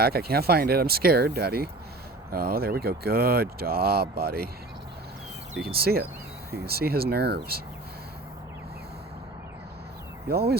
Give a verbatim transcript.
I can't find it. I'm scared, Daddy. Oh, there we go. Good job, buddy. You can see it. You can see his nerves. You always